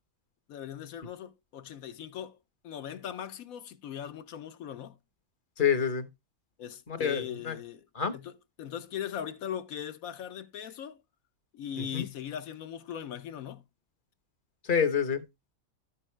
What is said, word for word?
Deberían de ser unos ochenta y cinco noventa máximo si tuvieras mucho músculo, ¿no? Sí, sí, sí. No, y, eh, Este, ajá. ento- entonces quieres ahorita lo que es bajar de peso y Ujú. seguir haciendo músculo, me imagino, ¿no? Sí, sí, sí.